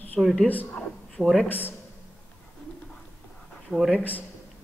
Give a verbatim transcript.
So it is four x four x